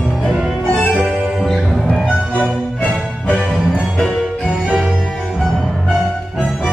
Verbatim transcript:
(no speech)